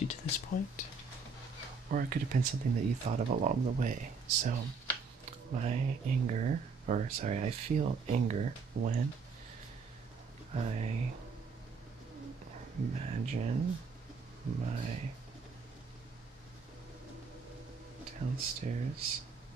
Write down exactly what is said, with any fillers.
you to this point, or it could have been something that you thought of along the way. So my anger, or sorry, I feel anger when I imagine my downstairs